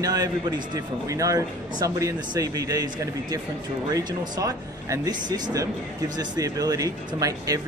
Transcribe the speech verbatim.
We know everybody's different. We know somebody in the C B D is going to be different to a regional site, and this system gives us the ability to make every